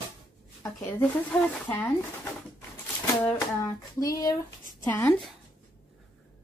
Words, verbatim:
Okay, this is her stand, her uh, clear stand.